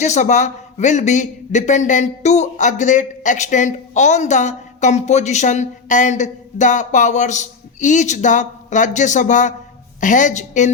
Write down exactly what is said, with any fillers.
Sabha will be dependent to a great extent on the composition and the powers each the Rajya Sabha has in